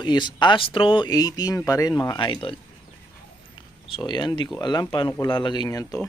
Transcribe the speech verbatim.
is Astro eighteen pa rin mga idol. So yan, di ko alam paano ko lalagay niyan to.